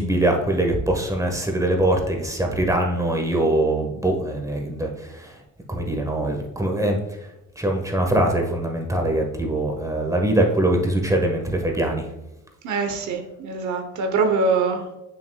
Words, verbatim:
a quelle che possono essere delle porte che si apriranno, io boh, eh, come dire, no, come, eh, c'è, un, c'è una frase fondamentale che è tipo eh, la vita è quello che ti succede mentre fai piani. Eh sì, esatto, è proprio